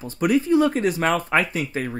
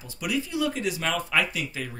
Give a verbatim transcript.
But if you look at his mouth, I think they